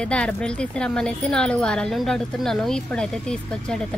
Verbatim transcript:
దారబ్రెల్ తీసుకురమ్మనేసి నాలుగు వారాల నుండి అడుగుతున్నాను. ఇప్పుడైతే తీసుకొచ్చాడు.